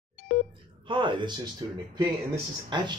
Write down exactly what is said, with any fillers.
Hi, this is Tutor Nick P, and this is Attitude